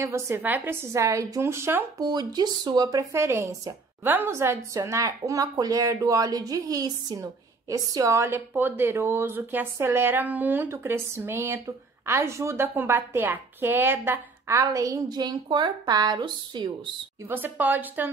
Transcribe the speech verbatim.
Você vai precisar de um shampoo de sua preferência. Vamos adicionar uma colher do óleo de rícino. Esse óleo é poderoso, que acelera muito o crescimento, ajuda a combater a queda, além de encorpar os fios. E você pode também